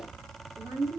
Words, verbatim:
One